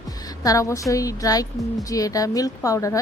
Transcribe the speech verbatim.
তারা অবশ্যই ড্রাই যে এটা মিল্ক পাউডার হয়